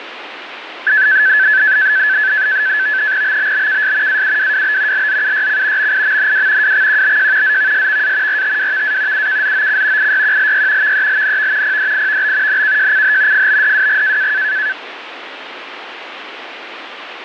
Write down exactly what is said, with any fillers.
(no speech)